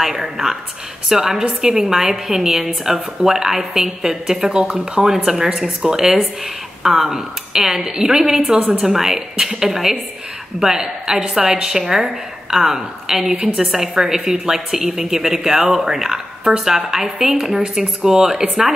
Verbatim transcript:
or not. So I'm just giving my opinions of what I think the difficult components of nursing school is. Um, and you don't even need to listen to my advice, but I just thought I'd share, um, and you can decipher if you'd like to even give it a go or not. First off, I think nursing school, it's not